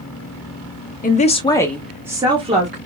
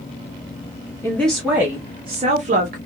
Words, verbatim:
In this way, self-love